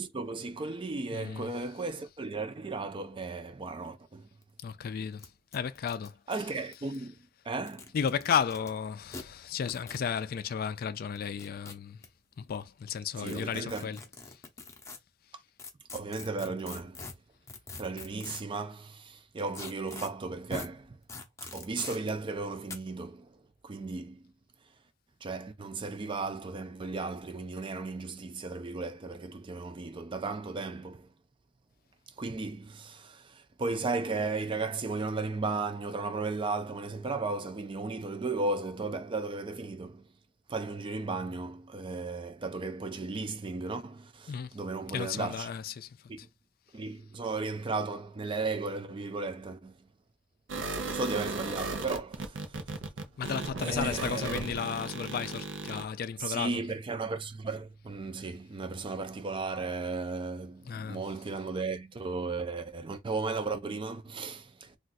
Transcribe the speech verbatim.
giusto così, con lì e Mm, co- questo e quello l'ha ritirato e buonanotte. ho capito. Eh, peccato. Al che, un- eh? Dico, peccato. Cioè, se- anche se alla fine c'aveva anche ragione lei, ehm, un po', nel senso, Sì, gli orari sono ovviamente, quelli. ovviamente aveva ragione, ragionissima. È ovvio che io l'ho fatto perché ho visto che gli altri avevano finito, quindi, cioè, non serviva altro tempo agli altri, quindi non era un'ingiustizia, tra virgolette, perché tutti avevano finito da tanto tempo. Quindi, poi sai che i ragazzi vogliono andare in bagno tra una prova e l'altra, vogliono sempre la pausa, quindi ho unito le due cose, ho detto, vabbè, dato che avete finito, fatevi un giro in bagno, eh, dato che poi c'è il listening, no? Mm. Dove non E non potete si può andarci. andare, eh, sì, sì, infatti. Quindi quindi sono rientrato nelle regole, tra virgolette. So di aver sbagliato, però Ma te l'ha fatta pesare sta cosa, quindi eh, la supervisor ti ha, ti ha rimproverato? sì, perché è una persona, par- mm, sì, una persona particolare, Eh, molti l'hanno detto, e non avevo mai lavorato prima